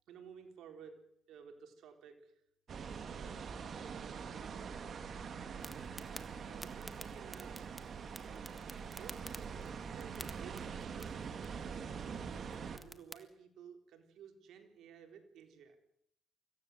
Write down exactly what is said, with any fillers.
You know, moving forward uh, with this topic, you know, talking about what what do you think is Gen A I? And you know, why people confuse Gen A I with A G I?